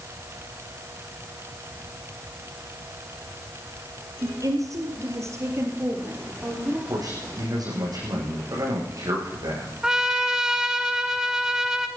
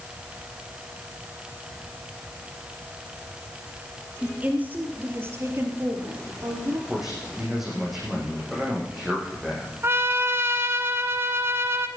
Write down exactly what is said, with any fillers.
The instant this is taken over, I'll do. Of course, he has a much money, but I don't care for that.